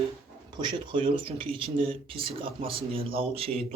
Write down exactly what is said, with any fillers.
Poşet koyuyoruz çünkü içinde pislik akmasın diye, lavuk şeyi